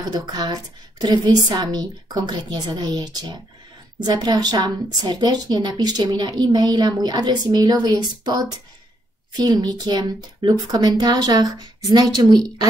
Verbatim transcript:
do kart, które Wy sami konkretnie zadajecie. Zapraszam serdecznie, napiszcie mi na e-maila, mój adres e-mailowy jest pod filmikiem lub w komentarzach. Znajdźcie mój